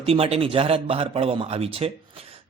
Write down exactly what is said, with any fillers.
ભરતી માટેની જાહેરાત બહાર પાડવામાં આવી છે।